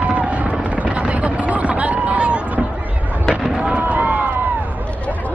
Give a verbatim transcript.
야, 근데 이거 눈으로 담아야겠다.